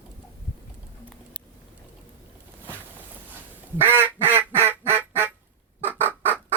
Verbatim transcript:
(no speech)